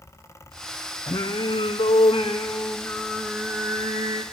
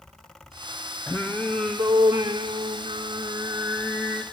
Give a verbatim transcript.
(no speech)